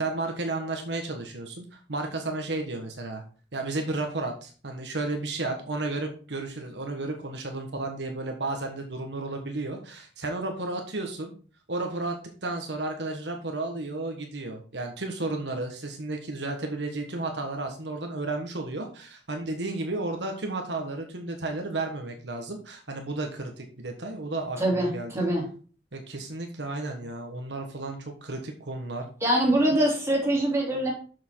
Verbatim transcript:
Sen markayla anlaşmaya çalışıyorsun. Marka sana şey diyor mesela. Ya bize bir rapor at. Hani şöyle bir şey at. Ona göre görüşürüz. Ona göre konuşalım falan diye böyle bazen de durumlar olabiliyor. Sen o raporu atıyorsun. O raporu attıktan sonra arkadaş raporu alıyor, gidiyor. Yani tüm sorunları, sitesindeki düzeltebileceği tüm hataları aslında oradan öğrenmiş oluyor. Hani dediğin gibi orada tüm hataları, tüm detayları vermemek lazım. Hani bu da kritik bir detay. O da aklıma Tabii, geldi. tabii. Ya kesinlikle aynen ya. Onlar falan çok kritik konular. Yani burada strateji belirle